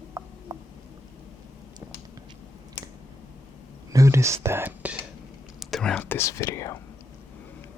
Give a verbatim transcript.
Notice that throughout this video,